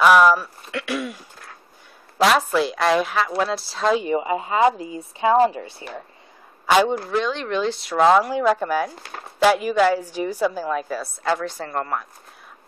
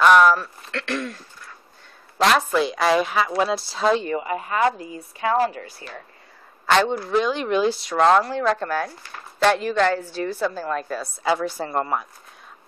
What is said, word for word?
Um, lastly, I ha wanted to tell you, I have these calendars here. I would really, really strongly recommend that you guys do something like this every single month.